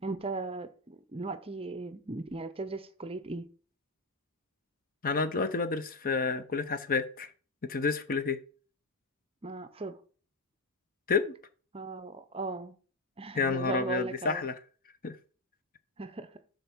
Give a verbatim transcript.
انت دلوقتي يعني بتدرس في كلية ايه؟ انا دلوقتي بدرس في كلية حاسبات. انت بتدرس في كلية ايه؟ ما طب. طب. اه اه. يا نهار يلا بقول ابيض، دي لك اهو. سحلة.